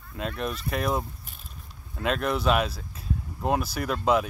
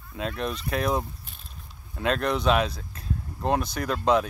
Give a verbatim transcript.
And there goes Caleb, and there goes Isaac, going to see their buddy.